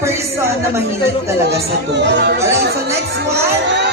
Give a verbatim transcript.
person na mahilig talaga sa tubig. Alright, so next one.